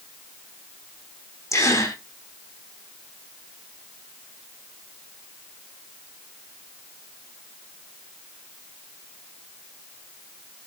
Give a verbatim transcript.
(no speech)